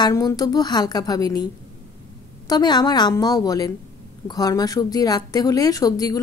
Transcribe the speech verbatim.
তার মন্তব্য হালকাভাবে নিই। তবে আমার আম্মাও বলেন ঘরমা সবজি রাঁধতে হলে সবজিগুলো